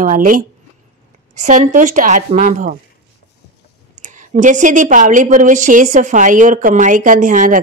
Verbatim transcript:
वाले संतुष्ट आत्मा भव। जैसे दीपावली पर विशेष सफाई और कमाई का ध्यान रख